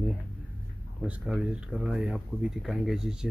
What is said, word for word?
उसका विजिट कर रहा है, आपको भी दिखाएंगे जी।